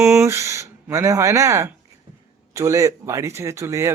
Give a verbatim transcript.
মানে হয় না, চলে বাড়ি ছেড়ে চলে যাবে।